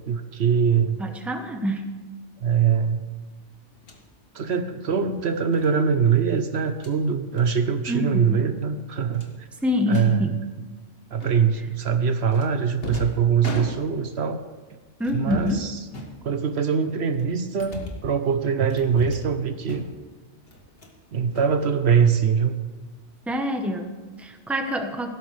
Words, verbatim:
Porque Pode falar. tô, tent- tô tentando melhorar meu inglês, né? Tudo. Eu achei que eu tinha um Uhum. inglês, né? Sim. Aprendi, sabia falar, já tinha conversado com algumas pessoas e tal. Uhum. Mas quando eu fui fazer uma entrevista para uma oportunidade em inglês, que eu vi que não estava tudo bem assim, viu? Sério? Qual, é que- qual